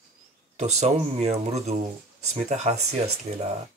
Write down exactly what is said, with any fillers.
तो सौम्य मृदू स्मितहास्य असलेला